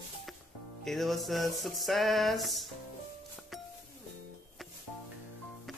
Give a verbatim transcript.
It was a success.